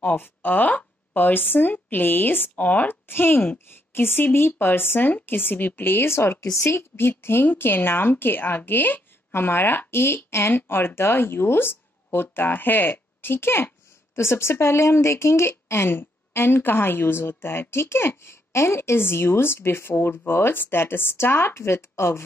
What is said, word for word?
of a person, place or thing. किसी भी person, किसी भी place और किसी भी thing के नाम के आगे हमारा a, an और the use होता है. ठीक है, तो सबसे पहले हम देखेंगे an. an कहाँ use होता है. ठीक है, an is used before words that start with a